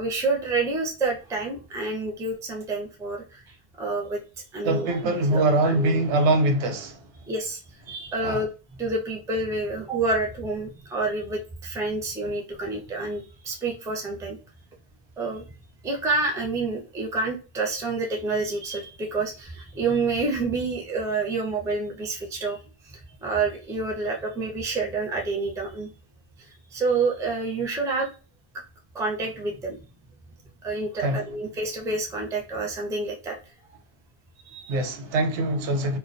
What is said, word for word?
We should reduce the time and give some time for uh, with I The mean people who are all being along with us. yes, uh, Ah, to the people wi- who are at home or with friends, you need to connect and speak for some time. Uh, you can't. I mean, you can't trust on the technology itself because you may be uh, your mobile may be switched off or your laptop may be shut down at any time. So uh, you should have c- contact with them, uh, inter- I thank, mean face to face contact or something like that. yes, thank you. It's also